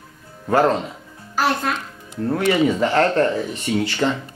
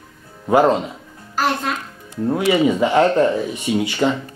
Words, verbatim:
Ворона. А это? Ну, я не знаю. А это синичка.